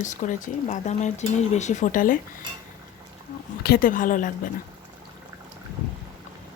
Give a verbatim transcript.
Use করেছি। বাদামের জিনিস বেশি ফোটালে খেতে ভালো লাগবে না।